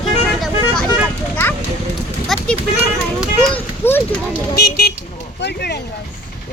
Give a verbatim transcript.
Kita buka di sana. Pati belum kan? Full, full sudah. Full sudah.